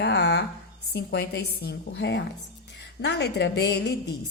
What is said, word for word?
A, cinquenta e cinco reais. Na letra B, ele diz: